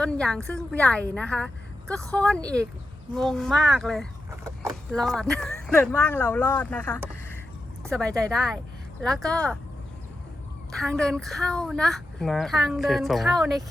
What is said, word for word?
ต้นยางซึ่งใหญ่นะคะก็โค่นอีกงงมากเลยรอด เดินว่างเรารอดนะคะสบายใจได้แล้วก็ทางเดินเข้านะทางเดินเข้าใน